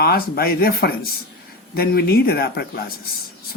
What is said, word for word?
asked by reference, then we need wrapper clauses.